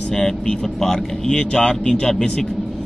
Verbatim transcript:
है, P foot park है। ये चार तीन चार बेसिक